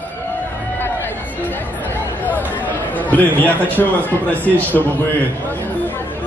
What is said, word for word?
Блин, я хочу вас попросить, чтобы вы